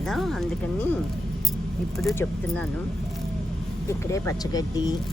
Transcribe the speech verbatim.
అందుకని ఇప్పుడు చెప్తున్నాను. ఇక్కడే పచ్చగడ్డి